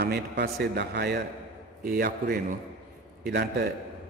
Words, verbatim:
නවයට පස්සේ දහය ඒ අකුරේනො ඊළඟට